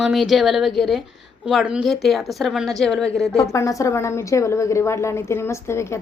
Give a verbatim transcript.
मी जेवायला वगैरे वाढून घेते. आता सर्वांना जेवायला वगैरे पप्पांना सर्वांना मी जेवायला वगैरे वाढला आणि त्यांनी मस्तपैकी